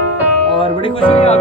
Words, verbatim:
और बड़ी खुशी हुई।